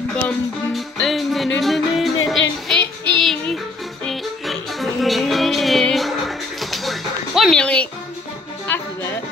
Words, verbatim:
One million. After that.